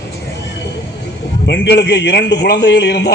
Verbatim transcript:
பெண்களுக்கு இரண்டு குழந்தைகள் இருந்தால்